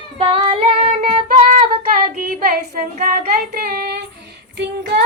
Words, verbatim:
ಬಾಲನ ಭಾವಕ್ಕಾಗಿ ಬಯಸಂಗಾಗೈತ್ರೆ Singh